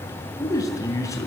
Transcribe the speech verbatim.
What is user?